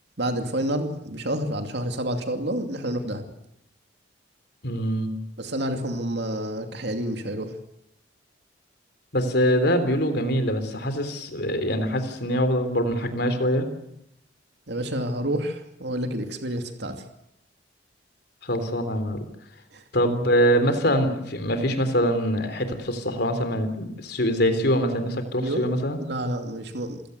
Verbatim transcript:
بعد الفاينل بشهر، على شهر سبعة إن شاء الله، إن إحنا نروح دهب. مم. بس أنا عارفهم هم كحيانين مش هيروحوا. بس ده بيقولوا جميلة، بس حاسس يعني حاسس إن هي واخدة أكبر من حجمها شوية. يا باشا هروح وأقول لك الإكسبيرينس بتاعتي. خلصانة يا معلم. طب آه، مثلا في ما فيش مثلا حتت في الصحراء مثلا، سيو- زي سيوة مثلا، نفسك تروح سيوة سيوة؟ مثلا؟ لا لا مش م...